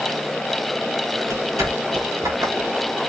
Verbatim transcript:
(no speech)